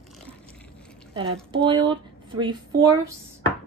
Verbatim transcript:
that I boiled three-fourths